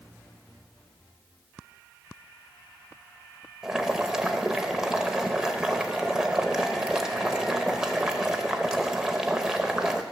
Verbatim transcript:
(no speech)